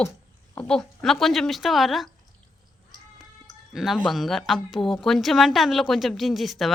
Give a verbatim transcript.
అబ్బో నాకు కొంచెం ఇస్తావారా నా బంగారు? అబ్బో కొంచెం అంటే అందులో కొంచెం చించి ఇస్తావా?